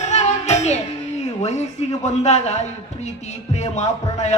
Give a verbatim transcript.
ಈ ವಯಸ್ಸಿಗೆ ಬಂದಾಗ ಈ ಪ್ರೀತಿ ಪ್ರೇಮ ಪ್ರಣಯ